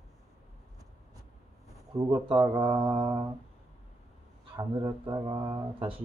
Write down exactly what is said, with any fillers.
굵었다가 가늘었다가 다시